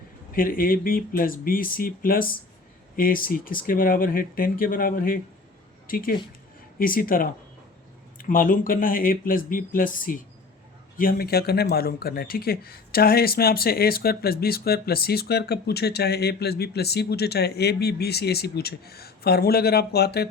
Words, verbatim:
फिर A B plus B C plus ए सी किसके बराबर है, टेन के बराबर है। ठीक है, इसी तरह मालूम करना है ए प्लस बी प्लस सी, ये हमें क्या करना है, मालूम करना है। ठीक है, चाहे इसमें आपसे ए square plus B square plus सी स्क्वायर कब पूछे, चाहे ए प्लस बी प्लस सी पूछे, चाहे ए बी बी सी ए सी पूछे, फार्मूला अगर आपको आता है